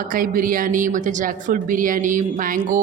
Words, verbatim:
ಅಕಾಯಿ ಬಿರಿಯಾನಿ ಮತ್ತು Jack fruit biryani mango